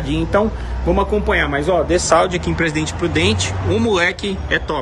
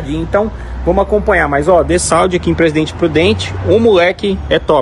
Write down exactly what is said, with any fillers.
Então, vamos acompanhar. Mas, ó, desse áudio aqui em Presidente Prudente, o moleque é top.